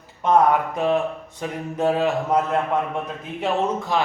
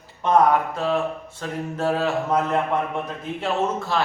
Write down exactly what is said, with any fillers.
ਭਾਰਤ, ਸੁਰਿੰਦਰ, ਹਿਮਾਲਿਆ ਪਰਬਤ, ਠੀਕ ਹੈ, ਉਹਨੂੰ ਖਾ